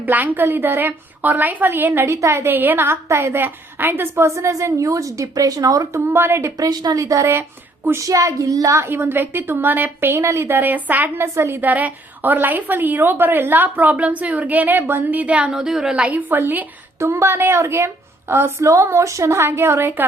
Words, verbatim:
Blank ಅಲ್ಲಿ ಇದ್ದಾರೆ, ಅವ್ರ ಲೈಫ್ ಅಲ್ಲಿ ಏನ್ ನಡೀತಾ ಇದೆ, ಏನ್ ಆಗ್ತಾ ಇದೆ. And this person is in huge depression. ಅವರು ತುಂಬಾನೇ ಡಿಪ್ರೆಷನ್ ಅಲ್ಲಿ ಇದ್ದಾರೆ, ಖುಷಿಯಾಗಿಲ್ಲ. ಈ ಒಂದು ವ್ಯಕ್ತಿ ತುಂಬಾನೇ ಪೇನ್ ಅಲ್ಲಿ ಇದ್ದಾರೆ, ಸ್ಯಾಡ್ನೆಸ್ ಅಲ್ಲಿ ಇದ್ದಾರೆ. ಅವ್ರ ಲೈಫ್ ಅಲ್ಲಿ ಇರೋ ಬರೋ ಎಲ್ಲಾ ಪ್ರಾಬ್ಲಮ್ಸ್ ಇವ್ರಿಗೇನೆ ಬಂದಿದೆ ಅನ್ನೋದು ಇವರ ಲೈಫ್ ಅಲ್ಲಿ ತುಂಬಾನೇ ಅವ್ರಿಗೆ ಸ್ಲೋ ಮೋಷನ್ ಹಾಗೆ ಅವ್ರಿಗೆ